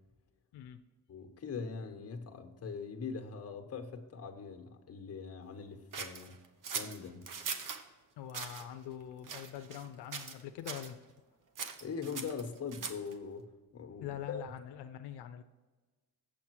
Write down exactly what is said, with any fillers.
اهم. وكذا يعني يتعب ت يبي لها ضعف التعب ال اللي عن اللي في لندن. هو عنده أي background عنه قبل كده والّا؟ إيه هو دارس طِب و لا، لا، لا، و عن الألمانية عن ال